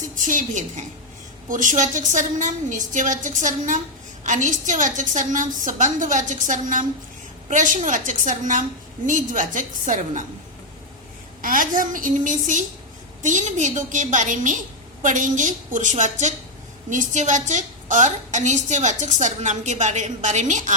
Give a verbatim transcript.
छह भेद हैं। पुरुषवाचक सर्वनाम, निश्चयवाचक सर्वनाम, अनिश्चयवाचक सर्वनाम, संबंधवाचक सर्वनाम, प्रश्नवाचक सर्वनाम, निजवाचक सर्वनाम। आज हम इनमें से तीन भेदों के बारे में पढ़ेंगे। पुरुषवाचक, निश्चयवाचक और अनिश्चयवाचक सर्वनाम के बारे बारे में